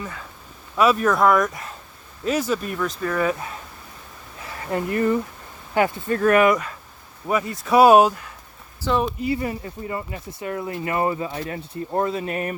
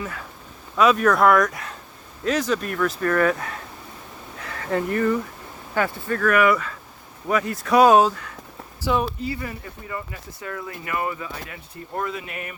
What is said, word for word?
of your heart is a beaver spirit, and you have to figure out what he's called. So even if we don't necessarily know the identity or the name